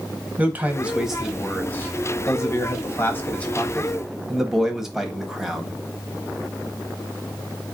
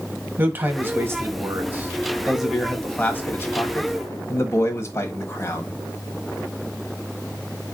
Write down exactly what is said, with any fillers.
No time was wasted in words. Elzevir had the flask in his pocket, and the boy was biting the crown.